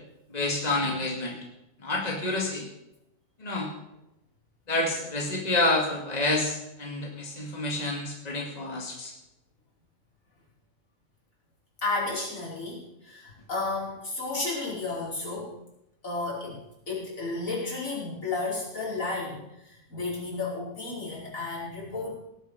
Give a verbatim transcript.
based on engagement, not accuracy. You know, that's recipe of bias and misinformation spreading fast. Additionally, um, social media also, uh, it, it literally blurs the line between the opinion and report.